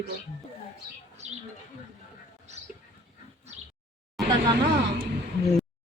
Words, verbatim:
জানো